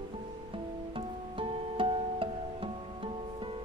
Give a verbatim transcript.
(no speech)